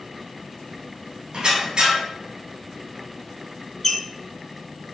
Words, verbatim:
(no speech)